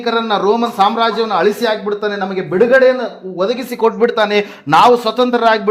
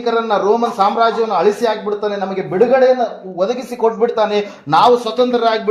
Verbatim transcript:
Roman ಸಾಮ್ರಾಜ್ಯವನ್ನು ಅಳಿಸಿ ಹಾಕ್ಬಿಡ್ತಾನೆ, ನಮಗೆ ಬಿಡುಗಡೆಯನ್ನು ಒದಗಿಸಿ ಕೊಟ್ಬಿಡ್ತಾನೆ, ನಾವು ಸ್ವತಂತ್ರರಾಗಿ